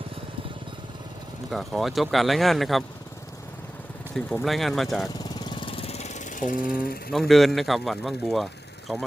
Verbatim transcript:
ก็ขอจบการรายงานนะครับซึ่งผมรายงานมาจากคงน้องเดินนะครับหวั่นว่างบัว